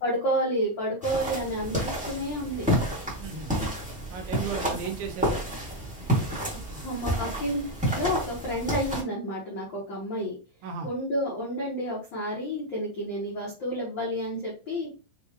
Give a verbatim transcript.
పడుకోవాలి పడుకోవాలి అని అనిపిస్తూనే ఉంది. మా పక్కింట్లో ఒక ఫ్రెండ్ అయ్యిందనమాట నాకు ఒక అమ్మాయి. ఉండు ఉండండి ఒకసారి దీనికి నేను ఈ వస్తువులు ఇవ్వాలి అని చెప్పి